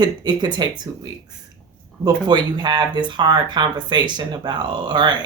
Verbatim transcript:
it, it could take two weeks before okay. you have this hard conversation about, all right,